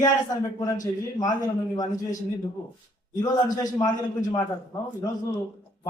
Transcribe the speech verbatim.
TRS అని పెట్టుకోవాలని చెప్పి మాదిగలను నువ్వు అణిచివేసింది నువ్వు. ఈ రోజు అణిచివేసి మాదిగల గురించి మాట్లాడుతున్నావు. ఈ రోజు